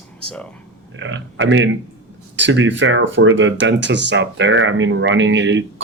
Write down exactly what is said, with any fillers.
So yeah, I mean, to be fair for the dentists out there, I mean, running a